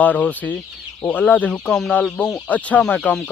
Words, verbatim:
हो सी वो अल्लाह दे हुक्म नाल बहुत अच्छा मैं काम